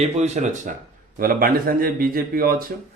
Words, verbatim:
ఏ position వచ్చినా ఇవాళ Bandi Sanjay BJP కావచ్చు,